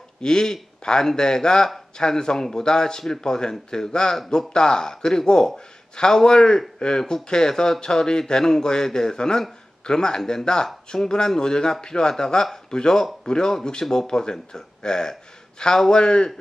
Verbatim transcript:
이 반대가 찬성보다 십일 퍼센트가 높다. 그리고 사월 국회에서 처리되는 거에 대해서는 그러면 안 된다. 충분한 논의가 필요하다가 무려 육십오 퍼센트. 예. 사월